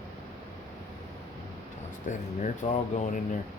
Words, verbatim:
Toss that in there. It's all going in there.